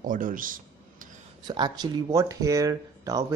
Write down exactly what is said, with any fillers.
orders. So actually what here Taobin